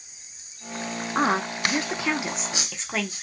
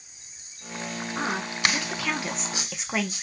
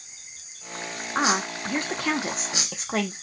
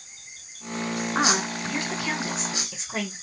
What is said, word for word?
"Ah, here's the Countess!" exclaimed